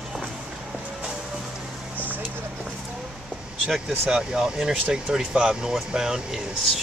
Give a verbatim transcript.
Check this out, y'all. Interstate thirty-five northbound is